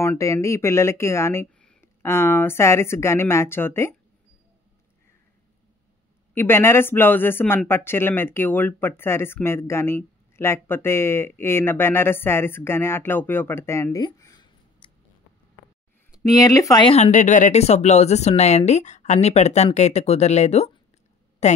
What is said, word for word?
బాగుంటాయండి. ఈ పిల్లలకి కానీ శారీస్కి కానీ మ్యాచ్ అవుతాయి. ఈ బెనారస్ బ్లౌజెస్ మన పట్టు చీరల మీదకి, ఓల్డ్ పట్టు శారీస్ మీదకి కానీ లేకపోతే ఏదైనా బెనారస్ శారీస్కి కానీ అట్లా ఉపయోగపడతాయండి. Nearly five hundred varieties of blouses ఉన్నాయండి. అన్నీ పెడతానికైతే కుదరలేదు.